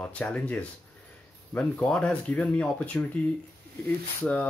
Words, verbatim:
challenges. When God has given me opportunity, it's uh,